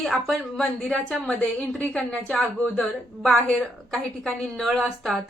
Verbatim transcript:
आपण मंदिराच्या मध्ये एंट्री करण्याच्या अगोदर बाहेर काही ठिकाणी नळ असतात